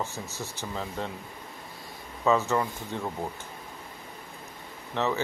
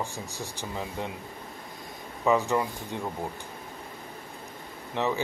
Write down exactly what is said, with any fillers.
processing system and then passed on to the robot. Now